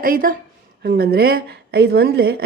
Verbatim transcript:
ಐದ ಹಂಗಂದರೆ ಐದು ಒಂದ್ಲೆ